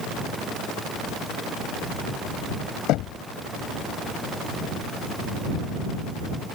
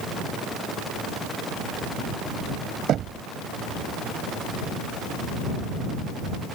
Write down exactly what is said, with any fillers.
(no speech)